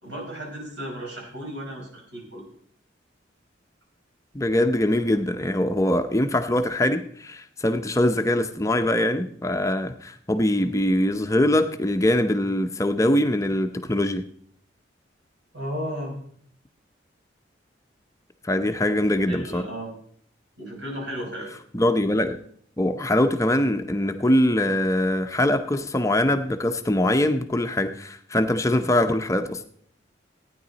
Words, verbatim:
وبرضه حد لسه مرشحهولي وانا ما سمعتوش برضه. بجد جميل جدا يعني، هو هو ينفع في الوقت الحالي بسبب انتشار الذكاء الاصطناعي بقى يعني، فهو بي بيظهر لك الجانب السوداوي من التكنولوجيا. اه. فدي حاجة جامدة جدا ايوه بصراحة. اه. وفكرته حلوه فعلا. بيقعد يجيب لك، وحلاوته كمان ان كل آه، حلقة بقصة معينة بقصة معين بكل حاجة، فانت مش لازم تتفرج على كل الحلقات اصلا.